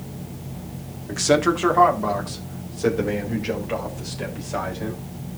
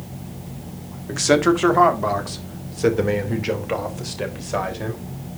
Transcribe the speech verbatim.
"Eccentrics or hotbox," said the man who jumped off the step beside him.